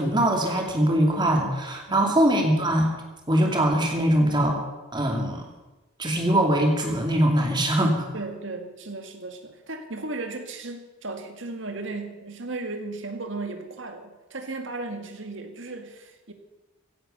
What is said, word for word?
闹的其实还挺不愉快的。然后后面一段我就找的是那种比较嗯，就是以我为主的那种男生。对对，是的，是的，是的。但你会不会觉得，就其实找舔就是那种有点相当于有点舔狗那种也不快乐，他天天扒着你，其实也就是。